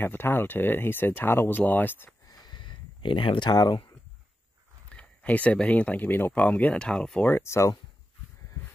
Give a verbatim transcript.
have the title to it. He said title was lost. He didn't have the title. He said, but he didn't think it'd be no problem getting a title for it. So